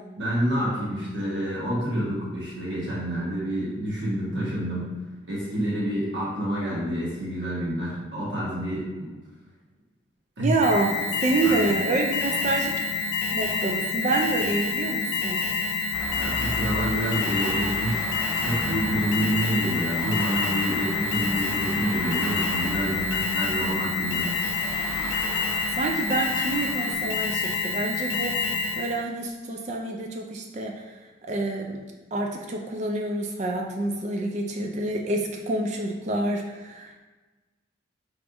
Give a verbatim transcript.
Ben ne yapayım işte e, oturuyorduk işte geçenlerde bir düşündüm taşındım. Eskileri bir aklıma geldi eski güzel günler. O tarz bir Ya senin de aynen. yani öyle bir nostaljik modda mısın? Ben de öyleyim biliyor musun? Ya bu sıralar biraz e, geçmiş çok büyük bir üzüntüme geliyor ya. Bu zaman bir geçmişe bir gidesim geliyor biliyor musun? Güzel günler her zaman aklımda. Sanki ben kimle konuşsam aynı şekilde. Bence bu böyle hani sosyal medya çok işte e, artık çok kullanıyoruz. Hayatımızı ele geçirdi. Eski komşuluklar.